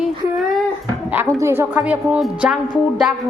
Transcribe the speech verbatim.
এখন তুই এসব খাবি, কোনো জাঙ্ক ফুড ডাক